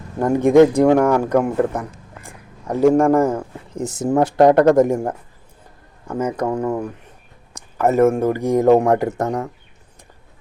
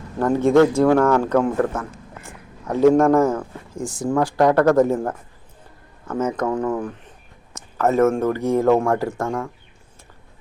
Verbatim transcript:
ನನಗಿದೇ ಜೀವನ ಅನ್ಕೊಂಬಿಟ್ಟಿರ್ತಾನೆ. ಅಲ್ಲಿಂದನೇ ಈ ಸಿನಿಮಾ ಸ್ಟಾರ್ಟ್ ಆಗೋದು ಅಲ್ಲಿಂದ. ಆಮ್ಯಾಕೆ ಅವನು ಅಲ್ಲಿ ಒಂದು ಹುಡುಗಿ ಲವ್ ಮಾಡಿರ್ತಾನೆ.